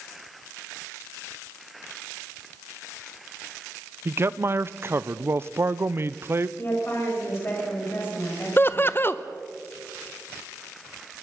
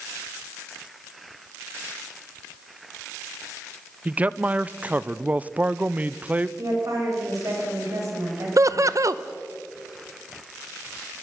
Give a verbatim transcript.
He kept Myers covered while Spargo made play.